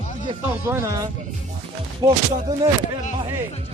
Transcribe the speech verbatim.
Aje só zona. Povo tá dando é, é,